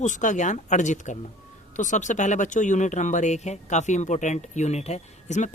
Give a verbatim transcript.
उसका ज्ञान अर्जित करना। तो सबसे पहले बच्चों यूनिट नंबर एक है, काफी इंपॉर्टेंट यूनिट है। इसमें